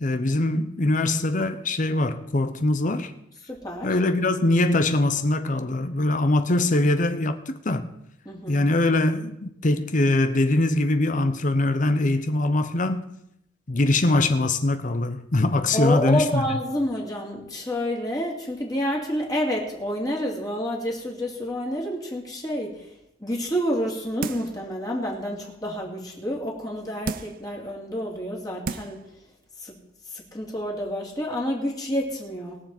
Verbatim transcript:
E, bizim üniversitede şey var, kortumuz var. Süper. Öyle biraz niyet aşamasında kaldı. Böyle amatör seviyede yaptık da. Hı hı. Yani öyle tek e, dediğiniz gibi bir antrenörden eğitim alma filan girişim aşamasında kaldı. O, Aksiyona o dönüşmedi. lazım hocam. Şöyle, çünkü diğer türlü evet oynarız. Vallahi cesur cesur oynarım. Çünkü şey güçlü vurursunuz muhtemelen. Benden çok daha güçlü. O konuda erkekler önde oluyor. Zaten sık- sıkıntı orada başlıyor. Ama güç yetmiyor.